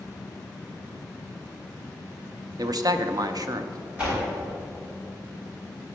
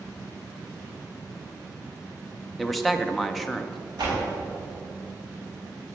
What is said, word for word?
They were staggered at my assurance.